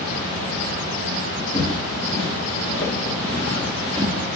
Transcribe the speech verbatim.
(no speech)